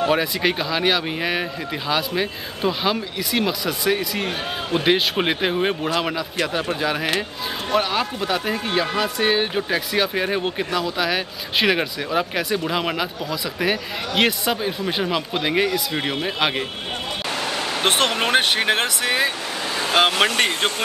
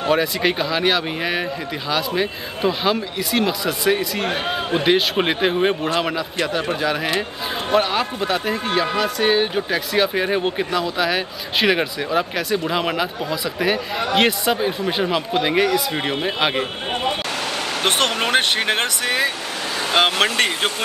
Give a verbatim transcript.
और ऐसी कई कहानियाँ भी हैं इतिहास में। तो हम इसी मकसद से, इसी उद्देश्य को लेते हुए बूढ़ा अमरनाथ की यात्रा पर जा रहे हैं और आपको बताते हैं कि यहाँ से जो टैक्सी का फेयर है वो कितना होता है श्रीनगर से, और आप कैसे बूढ़ा अमरनाथ पहुँच सकते हैं। ये सब इन्फॉर्मेशन हम आपको देंगे इस वीडियो में आगे। दोस्तों, हम लोगों ने श्रीनगर से मंडी जो